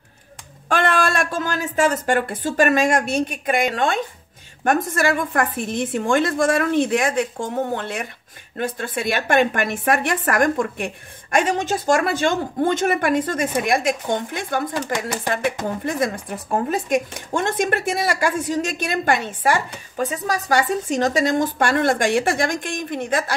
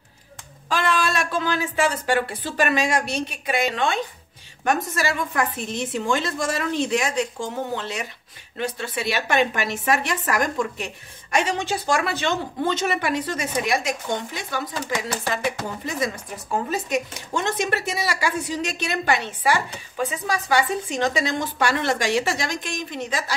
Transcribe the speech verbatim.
Hola, hola, ¿cómo han estado? Espero que súper mega bien. ¿Qué creen hoy? Vamos a hacer algo facilísimo. Hoy les voy a dar una idea de cómo moler nuestro cereal para empanizar. Ya saben, porque hay de muchas formas. Yo mucho lo empanizo de cereal de cornflakes. Vamos a empanizar de cornflakes, de nuestros cornflakes que uno siempre tiene en la casa. Y si un día quiere empanizar, pues es más fácil si no tenemos pan o las galletas. Ya ven que hay infinidad.